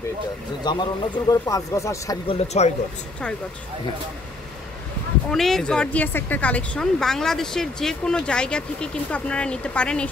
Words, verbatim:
জামার অন্য চুল করে পাঁচ গজ আর শাড়ি করলে ছয় গজ ছয় গজ অনেক গর্জিয়াস একটা কালেকশন বাংলাদেশের যে কোনো জায়গা থেকে কিন্তু আপনারা নিতে পারেন